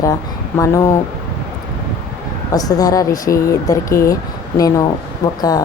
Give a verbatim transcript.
మను వసుధార రిషి ఇద్దరికి నేను ఒక